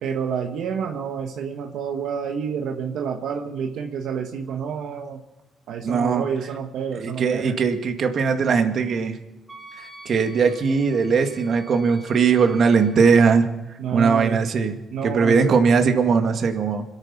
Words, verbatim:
Pero la yema, no, esa yema toda aguada ahí, de repente la parten, le echan que salecito, no, a eso no voy, No. eso no pega, eso ¿Y no qué, y pega. qué, qué, qué opinas de la gente que, que es de aquí, del este, y no se come un frijol, una lenteja, una No, vaina es- así? Que no, prefieren eso. comida así como, no sé, como